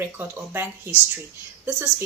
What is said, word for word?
record or bank history. This is